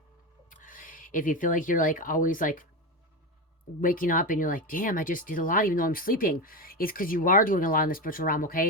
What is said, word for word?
If you feel like you're like always like waking up and you're like, damn, I just did a lot even though I'm sleeping, it's because you are doing a lot in the spiritual realm, okay?